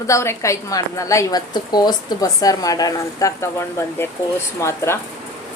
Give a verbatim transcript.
ಅವರೆಕಾಯಿ ಮಾಡಿದ್ನಲ್ಲ, ಇವತ್ತು ಕೋಸ್ದು ಬಸ್ಸಾರು ಮಾಡೋಣ ಅಂತ ತಗೊಂಡು ಬಂದೆ. ಕೋಸ್ ಮಾತ್ರ